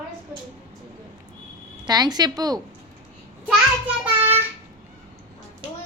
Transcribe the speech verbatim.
Thanks చెప్పు.